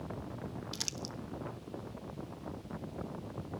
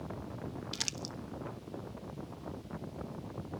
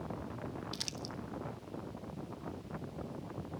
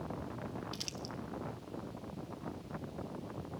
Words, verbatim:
(no speech)